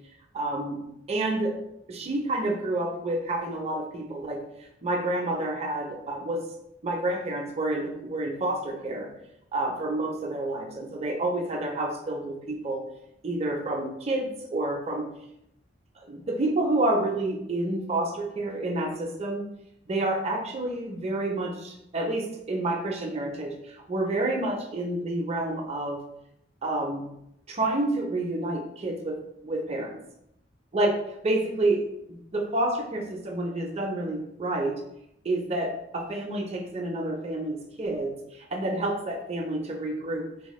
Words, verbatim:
Um, and she kind of grew up with having a lot of people. Like my grandmother had uh, was my grandparents were in were in foster care uh, for most of their lives, and so they always had their house filled with people, either from kids or from the people who are really in foster care in that system. They are actually very much, at least in my Christian heritage, we're very much in the realm of um, trying to reunite kids with with parents. Like basically, the foster care system, when it is done really right, is that a family takes in another family's kids and then helps that family to regroup